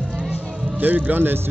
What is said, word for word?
Jerry Grandness